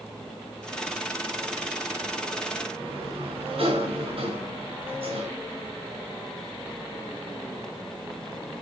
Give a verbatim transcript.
(no speech)